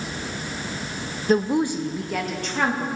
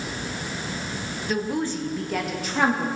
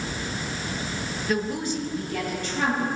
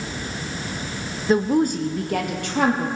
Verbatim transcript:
The woozy began to tremble